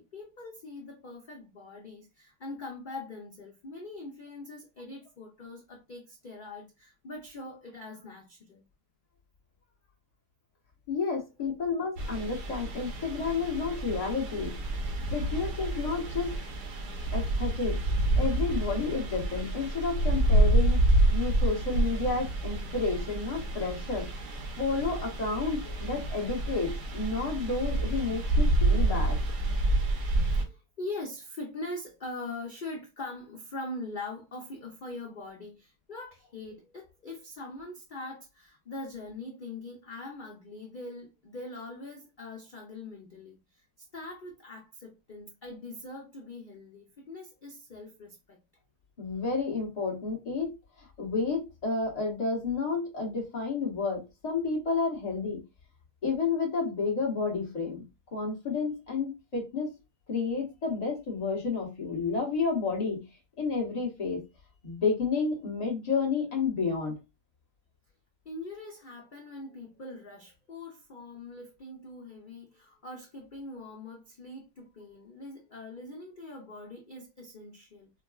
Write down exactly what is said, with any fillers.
People see the perfect bodies and compare themselves. Many influencers edit photos or take steroids but show it as natural. Yes, people must understand Instagram is not reality. Fitness is not just aesthetic. Every body is different. Instead of comparing, use social media as inspiration, not pressure. Follow accounts that educate, not those who makes you feel bad. Yes, fitness uh, should come from love of y- for your body, not hate. If, if someone starts the journey thinking I'm ugly, they'll they'll always uh, struggle mentally. Start with acceptance. I deserve to be healthy. Fitness is self-respect. Very important. It weight uh, uh, does not uh, define worth. Some people are healthy even with a bigger body frame. Confidence and fitness creates the best version of you. Love your body in every phase, beginning, mid journey, and beyond. Injuries happen when people rush. Poor form, lifting too heavy, or skipping warm ups lead to pain. Lis- uh, listening to your body is essential.